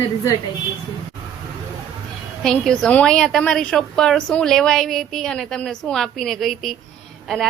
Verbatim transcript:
Result આવી છે. Thank you. હું અહીંયા તમારી શોપ પર શું લેવા આવી હતી અને તમને શું આપીને ગઈ હતી અને